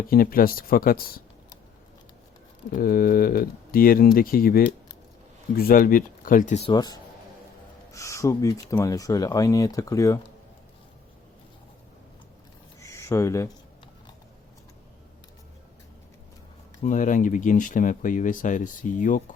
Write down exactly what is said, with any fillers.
Yine plastik fakat e, diğerindeki gibi güzel bir kalitesi var. Şu büyük ihtimalle şöyle aynaya takılıyor. Şöyle. Bunda herhangi bir genişleme payı vesairesi yok.